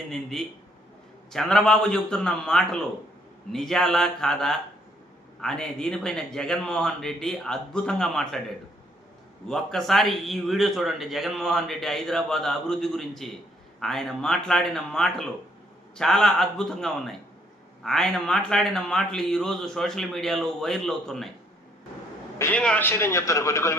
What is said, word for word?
చెందింది. చంద్రబాబు చెబుతున్న మాటలు నిజాలా కాదా అనే దీనిపైన జగన్మోహన్ రెడ్డి అద్భుతంగా మాట్లాడాడు. ఒక్కసారి ఈ వీడియో చూడండి. జగన్మోహన్ రెడ్డి హైదరాబాద్ అభివృద్ధి గురించి ఆయన మాట్లాడిన మాటలు చాలా అద్భుతంగా ఉన్నాయి. ఆయన మాట్లాడిన మాటలు ఈరోజు సోషల్ మీడియాలో వైరల్ అవుతున్నాయి. నిజంగా ఆశ్చర్యం చెప్తాను. కొన్ని కొన్ని